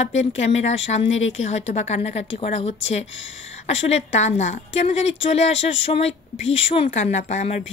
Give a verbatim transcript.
ভাববেন ক্যামেরা সামনে রেখে হয়তো বা কান্নাকাটি করা হচ্ছে, আসলে তা না। কেন জানি চলে আসার সময় ভীষণ কান্না পায় আমার।